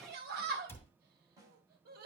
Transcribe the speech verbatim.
(no speech)